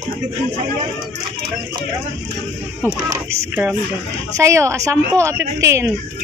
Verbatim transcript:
Oh, scramble. Sa'yo, sampo, fifteen.